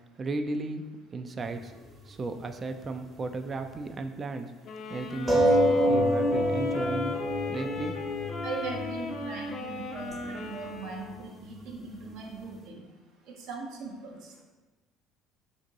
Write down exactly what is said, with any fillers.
readily insights. So, aside from photography and plants, anything else you have been enjoying lately? I have been trying to incorporate more mindful eating into my routine. It sounds simple,